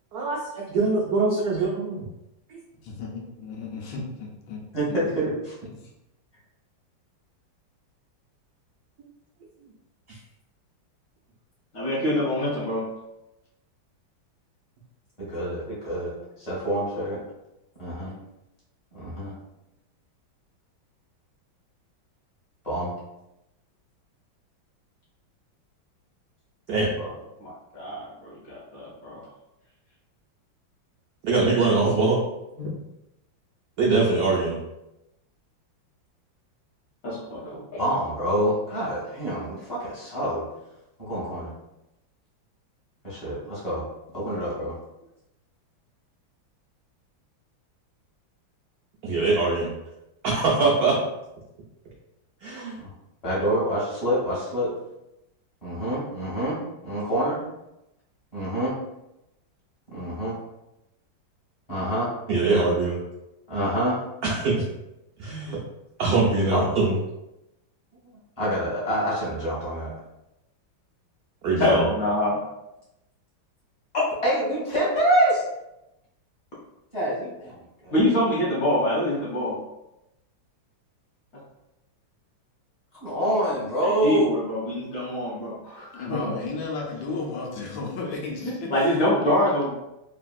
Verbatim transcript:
Ganun, durang sa ganun. Ah mais que de momento, bro. Vi could, we could. Send forms for it. Uh-huh. Uh-huh. Bomb. Damn, bro. Oh my god, bro, you got that, bro. They got me running off the ball. They definitely arguing. That's a fucking bomb, bro. God damn, you fucking suck. I'm going corner. Good shit. Let's go. Open it up, bro. Yeah, they arguing. Back door. Watch the slip. Watch the slip. Mm-hmm. Mm-hmm. In the corner. Mm-hmm. Mm-hmm. Uh-huh. Yeah, they arguing. Uh-huh. I want to be in that room. I gotta. I, I shouldn't have jumped on that. Reach out. Hell nah. Oh, hey, we ten days. Taz, you. But you told me hit the ball. I literally hit the ball. Come on, bro. Hey, bro, we just come on, bro. Bro, ain't nothing I can do about this. Like, just don't guard them.